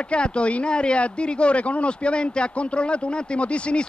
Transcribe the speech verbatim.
In area di rigore con uno spiovente, ha controllato un attimo di sinistra.